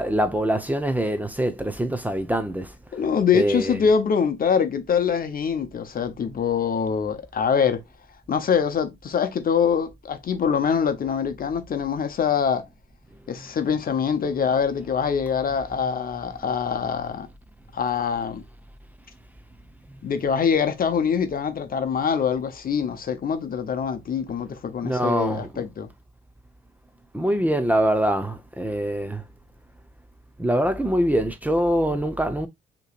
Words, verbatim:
La población es de, no sé, trescientos habitantes. No, de hecho eso te Eh, iba a preguntar, ¿qué tal la gente? O sea, tipo, a ver, no sé, o sea, tú sabes que todos aquí, por lo menos latinoamericanos, tenemos esa, ese pensamiento de que, a ver, de que vas a llegar a, a, a, a- de que vas a llegar a Estados Unidos y te van a tratar mal o algo así, no sé, ¿cómo te trataron a ti? ¿Cómo te fue con ese no, aspecto? muy bien, la verdad. Eh, la verdad que muy bien. Yo nunca, nunca